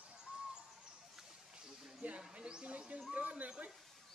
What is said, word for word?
Dạ, mấy đứa chưa chưa chưa nè.